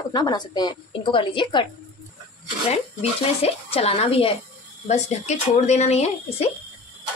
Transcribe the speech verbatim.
उतना बना सकते हैं। इनको कर लीजिए कट। फ्रेंड बीच में इसे चलाना भी है, बस ढक के छोड़ देना नहीं है, इसे